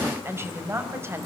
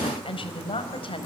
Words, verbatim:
and she did not pretend